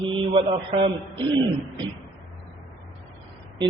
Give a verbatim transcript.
والأرحام